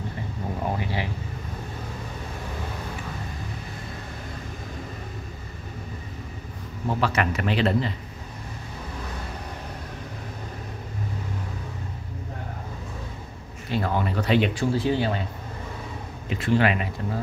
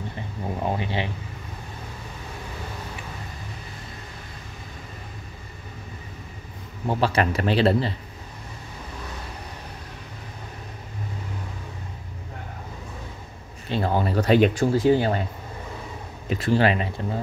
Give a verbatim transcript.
ngộ ngộ hàng hàng. Móc bắt cành cho mấy cái đỉnh này. Cái ngọn này có thể giật xuống tí xíu nha bạn, giật xuống cái này nè cho nó